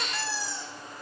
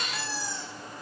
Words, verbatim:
(no speech)